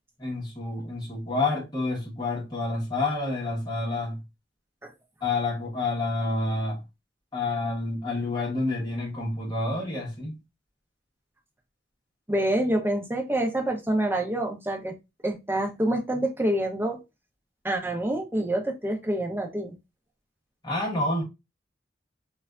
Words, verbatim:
en su, en su cuarto, de su cuarto a la sala, de la sala a la, co- a la, al, al lugar donde tiene el computador y así. Ve, yo pensé que esa persona era yo, o sea que estás, tú me estás describiendo a mí y yo te estoy describiendo a ti. Ah, no,